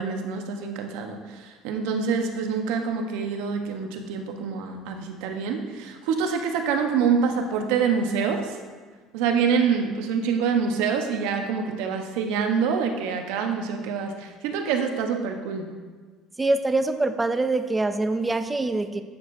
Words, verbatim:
no estás bien cansado. Entonces pues nunca como que he ido de que mucho tiempo como a, a visitar bien. Justo sé que sacaron como un pasaporte de museos, o sea vienen pues un chingo de museos y ya como que te vas sellando de que a cada museo que vas. Siento que eso está súper cool. Sí, estaría súper padre de que hacer un viaje y de que